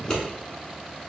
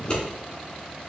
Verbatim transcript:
(no speech)